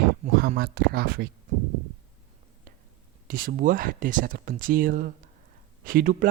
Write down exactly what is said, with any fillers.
Muhammad Rafiq. Di sebuah desa terpencil, hiduplah